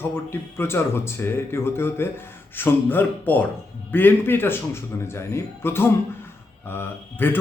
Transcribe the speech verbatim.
খবরটি প্রচার হচ্ছে এটি হতে হতে সন্ধ্যার পর বিএনপি এটা সংশোধনে যায়নি। প্রথম ভেটো